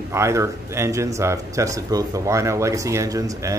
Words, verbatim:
Either engines, I've tested both the Wino Legacy engines and